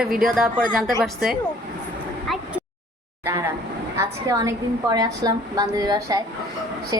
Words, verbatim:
Video দেওয়ার পরে জানতে পারছে তারা আজকে অনেকদিন পরে আসলাম বান্ধবীর বাসায়। সে